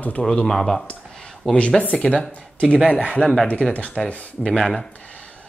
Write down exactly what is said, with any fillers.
وتقعدوا مع بعض. ومش بس كده، تيجي بقى الاحلام بعد كده تختلف. بمعنى